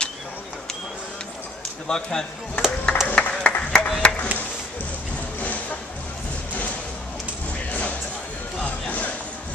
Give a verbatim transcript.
Good luck, Ken.